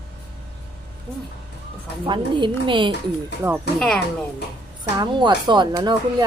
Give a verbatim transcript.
ฝันเห็นแม่อีกรอบนี้แม่นแม่นสามงวดซ้อนแล้วเนาะคุณยาย